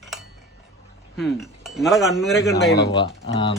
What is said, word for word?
നിങ്ങളെ കണ്ണൂരൊക്കെ ഉണ്ടായിരുന്നു.